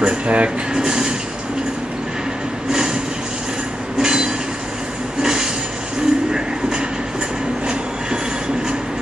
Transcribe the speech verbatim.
Attack.